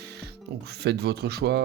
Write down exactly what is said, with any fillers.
Donc faites votre choix.